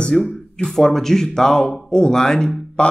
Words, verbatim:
Brasil de forma digital, online,